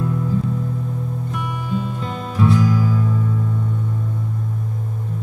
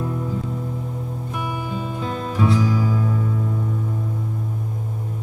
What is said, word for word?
(no speech)